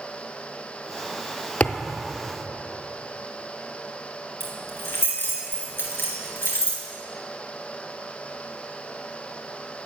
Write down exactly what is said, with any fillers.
(no speech)